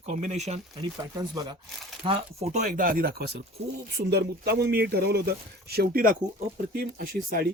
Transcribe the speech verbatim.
Combination आणि patterns बघा. हा फोटो एकदा आधी दाखवा सर. खूप सुंदर. मुद्दामून मी हे ठरवलं होतं शेवटी दाखवू. अप्रतिम अशी साडी